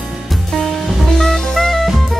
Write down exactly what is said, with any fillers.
(no speech)